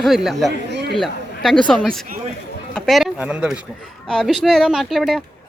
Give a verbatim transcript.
ഇല്ല ഇല്ല thank you so much. പേര് അനന്ത വിഷ്ണു. വിഷ്ണു ഏതാ, നാട്ടിലെവിടെയാ?